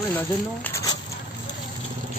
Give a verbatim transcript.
Imagine no?